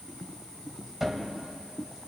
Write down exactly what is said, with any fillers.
(no speech)